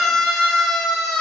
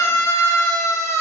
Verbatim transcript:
(no speech)